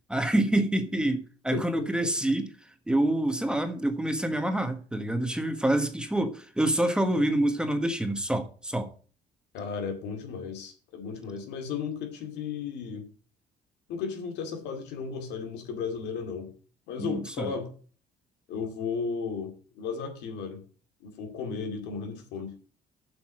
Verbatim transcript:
Aí, aí quando eu cresci, eu, sei lá, eu comecei a me amarrar, tá ligado? Eu tive fases que, tipo, eu só ficava ouvindo música nordestina, só, só. Cara, é bom demais. É bom demais. Mas eu nunca tive. Nunca tive muito essa fase de não gostar de música brasileira, não. Mas, ô, Boto te fé. falar, eu vou vazar aqui, velho. Eu vou comer ali, tô morrendo de fome.